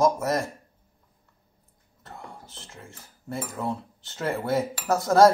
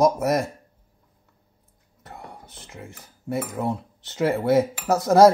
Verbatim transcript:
Lock there. God, Struth. Make your own straight away. That's an